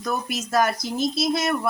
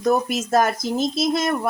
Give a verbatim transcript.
दो पीस दालचीनी के हैं,